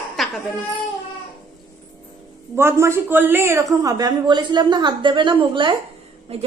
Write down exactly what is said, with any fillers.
তাকাবে না। বদমাশি করলে এরকম হবে। আমি বলেছিলাম না হাত দেবে না মোগলায়।